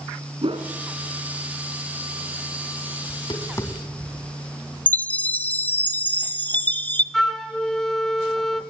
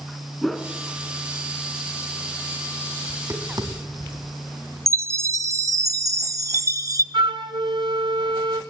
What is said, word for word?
(no speech)